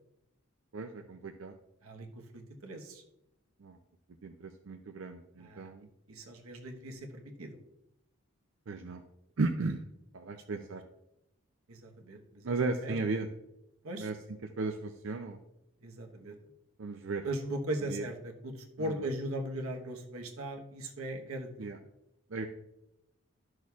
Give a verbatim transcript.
Pois, é complicado. Há ali conflito de interesses. Não, um conflito de interesse muito grande. Ah, Então, isso às vezes nem devia ser permitido. pois não. Pá, dá que pensar. Exatamente. Mas, Mas é assim a é, vida. Pois, É assim que as coisas funcionam. exatamente. Vamos ver. Mas uma coisa é Yeah. certa, que o desporto Hum. ajuda a melhorar o nosso bem-estar, isso é garantido. Yeah. É